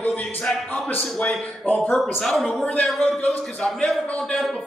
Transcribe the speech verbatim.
go the exact opposite way on purpose. I don't know where that road goes because I've never gone down it before.